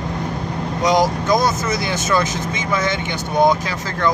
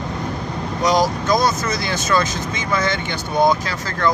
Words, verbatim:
Well, going through the instructions, beat my head against the wall, can't figure out